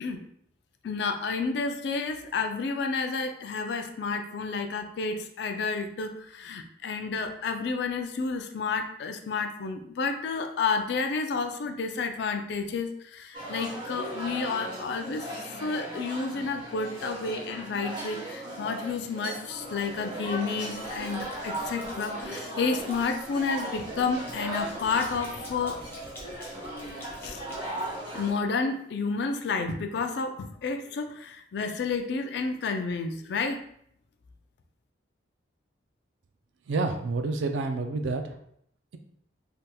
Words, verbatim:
Now in these days everyone has a have a smartphone, like a kids, adult, and uh, everyone is use smart smartphone. But uh, uh, there is also disadvantages, like uh, we al- always uh, use in a good uh, way and right way, not use much like a gaming and etc. A smartphone has become and a part of uh, modern humans life because of its facilities and convenience, right? Yeah, what you said, I'm agree with that.